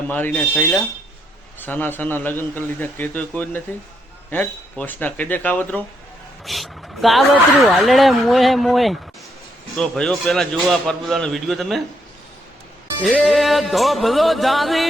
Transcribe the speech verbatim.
મારીને શૈલા સાના સાના લગ્ન કરી લીધા કહેતો કોઈ જ નથી હે પોસ્ટના કહી દે કાવતરું કાવતરું હલડે મોહે મોહે તો ભાઈઓ પહેલા જોવા પરબુદાનો વિડીયો તમે એ ધોબલો જાની